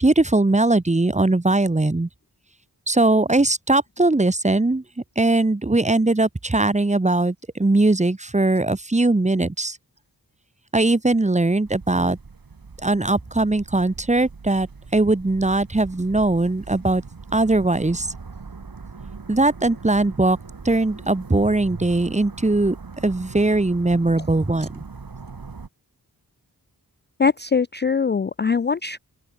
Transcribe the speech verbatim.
beautiful melody on a violin. So I stopped to listen, and we ended up chatting about music for a few minutes. I even learned about an upcoming concert that I would not have known about otherwise. That unplanned walk turned a boring day into a very memorable one. That's so true. I once